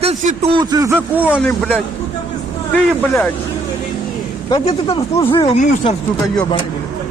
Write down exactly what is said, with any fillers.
Конституцию, законы, блядь. Ты, блядь. Да где ты там служил, мусор, сука, ебаный, блядь.